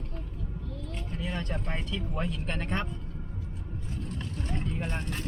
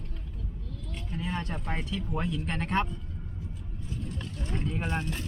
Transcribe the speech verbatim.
วันนี้เราจะไปที่หัวหินกันนะครับอันนี้กำลัง